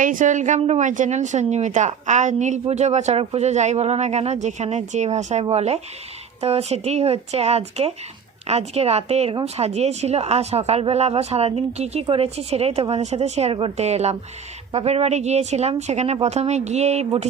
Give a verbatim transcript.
Welcome to my channel সঞ্জীমিতা। আর নীল পুজো বা চড়ক পুজো যাই বলো না কেন, যেখানে যে ভাষায় বলে, তো সেটাই হচ্ছে আজকে আজকে রাতে এরকম সাজিয়েছিল। আর সকালবেলা আবার সারাদিন কি কি করেছি সেটাই তোমাদের সাথে শেয়ার করতে এলাম। বাপের বাড়ি গিয়েছিলাম, সেখানে প্রথমে গিয়েই বটি